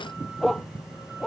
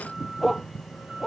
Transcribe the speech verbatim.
(no speech)